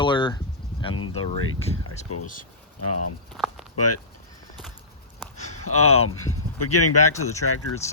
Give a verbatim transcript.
tiller and the rake, I suppose. Um, but um, but getting back to the tractor itself.